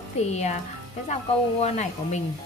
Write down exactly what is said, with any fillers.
Thì cái rau câu này của mình